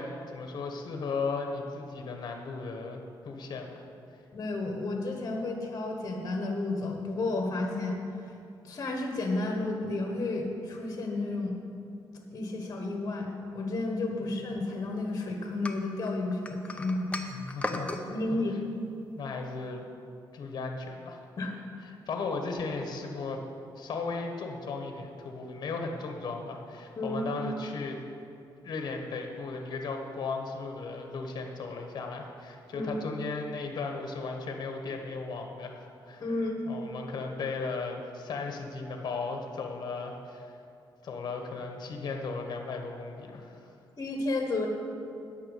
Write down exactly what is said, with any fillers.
怎么说适合你自己的难度的路线。对，我我之前会挑简单的路走，不过我发现，虽然是简单的路，也会出现这种一些小意外。我之前就不慎踩到那个水坑里，我就掉进去了，阴影。那还是注意安全吧。包括我之前也试过稍微重装一点徒步，没有很重装吧。我们当时去瑞典北部的一个叫国王之路的路线走了下来，就它中间那一段路是完全没有电没有网的。嗯。我们可能背了三十斤的包，走了走了可能七天走了两百多公里。七天走